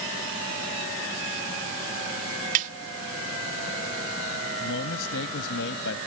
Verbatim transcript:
No mistake was made by